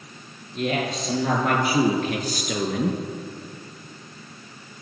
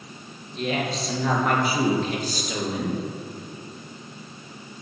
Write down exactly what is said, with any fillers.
Yes, and had my jewel case stolen.